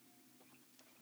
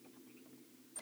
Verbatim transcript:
(no speech)